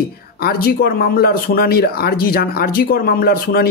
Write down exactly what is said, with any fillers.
আরজি কর মামলার শুনানির আরজি জান আরজি কর মামলার শুনানি